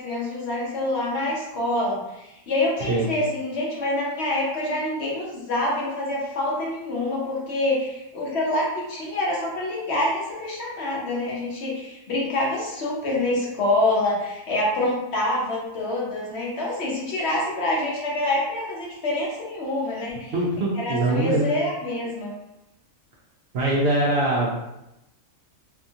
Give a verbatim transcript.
crianças de usarem celular na escola. E aí eu pensei Sim. assim, gente, mas na minha época já ninguém usava e não fazia falta nenhuma, porque o celular que tinha era só para ligar e receber chamada, né? A gente brincava super na escola, é, aprontava todas, né? Então, assim, se tirasse pra gente na minha época, não ia fazer diferença nenhuma, né? A interação Não ia ser mesmo. a mesma. Ainda era